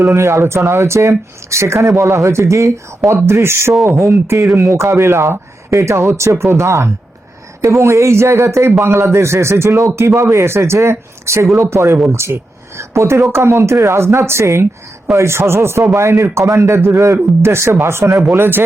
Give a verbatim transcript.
নিয়ে আলোচনা হয়েছে। সেখানে বলা হয়েছে কি অদৃশ্য হুমকির মোকাবেলা এটা হচ্ছে প্রধান, এবং এই জায়গাতেই বাংলাদেশ এসেছিল। কিভাবে এসেছে সেগুলো পরে বলছি। প্রতিরক্ষা মন্ত্রী রাজনাথ সিং ওই সশস্ত্র বাহিনীর কমান্ডারদের উদ্দেশ্যে ভাষণে বলেছে